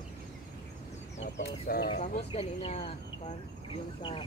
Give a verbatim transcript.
Tapos sa bangos ganina pan yung sa